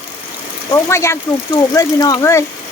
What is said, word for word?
โอ้มาอยากจูบๆเลยพี่น้องเอ้ย